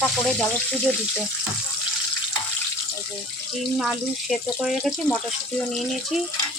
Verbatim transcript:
নাস্তা করে যাবো পুজো দিতে। ডিম আলু সেদ্ধ করে রেখেছি, মটরশুঁটিও নিয়ে নিয়েছি।